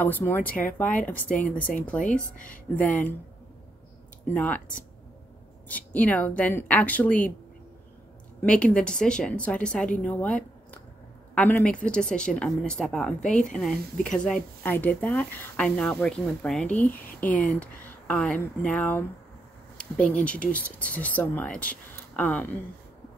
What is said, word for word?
I was more terrified of staying in the same place than not, you know, than actually making the decision. So I decided, you know what? I'm going to make the decision. I'm going to step out in faith. And I, because I, I did that, I'm not working with Brandy, and I'm now being introduced to so much. Um,